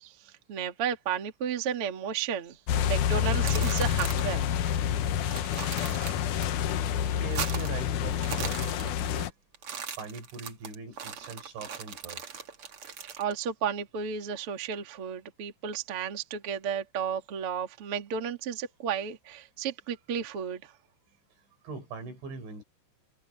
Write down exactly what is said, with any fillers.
Never. Pani Puri is an emotion. McDonald's is a hunger. K F C rivals Pani Puri giving instant shock and joy. Also, Pani Puri is a social food. People stands together, talk, laugh. McDonald's is a quiet, sit quickly food. True, Pani Puri wins.